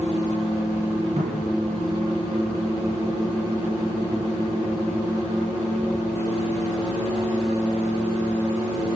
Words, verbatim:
(no speech)